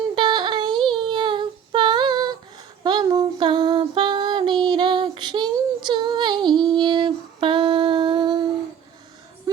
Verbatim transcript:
అయ్యప్ప మము కాపాడి రక్షించు అయ్యప్ప.